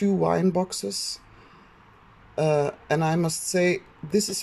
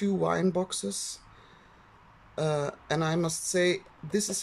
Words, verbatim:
two wine boxes. Uh, and I must say, this is